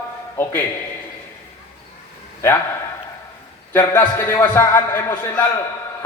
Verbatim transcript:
Oke. Ya. Cerdas kedewasaan emosional